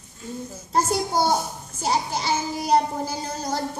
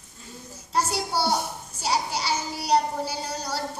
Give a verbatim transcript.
Kasi po, si Ate Andrea po nanonood po